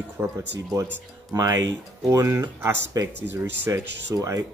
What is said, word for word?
property, but my own aspect is research, so I